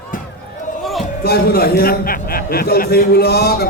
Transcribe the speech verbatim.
再不打天，我招黑不了，干